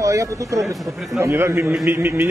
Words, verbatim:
А я тут укроюсь.